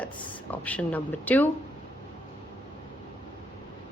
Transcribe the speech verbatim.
That's option number two.